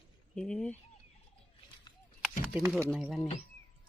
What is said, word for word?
เต็มรถไหนวันนี้